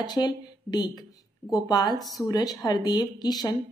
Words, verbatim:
Chhel डीक, Gopal, Suraj, Hardev, Kishan,